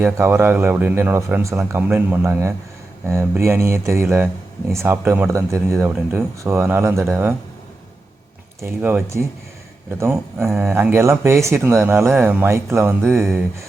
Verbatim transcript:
Cover ஆகலை அப்படின்ட்டு என்னோடய ஃப்ரெண்ட்ஸ் எல்லாம் கம்ப்ளைண்ட் பண்ணாங்க. பிரியாணியே தெரியல, நீ சாப்பிட்டது மட்டும் தான் தெரிஞ்சுது அப்படின்ட்டு. ஸோ அதனால் அந்த தடவை தெளிவாக வச்சு எடுத்தோம். அங்கே எல்லாம் பேசிகிட்டு இருந்ததுனால மைக்கில் வந்து